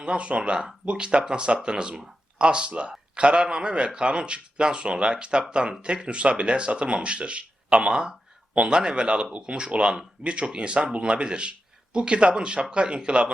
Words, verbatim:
Ondan sonra bu kitaptan sattınız mı? Asla. Kararname ve kanun çıktıktan sonra kitaptan tek nüsha bile satılmamıştır. Ama ondan evvel alıp okumuş olan birçok insan bulunabilir. Bu kitabın şapka inkılabı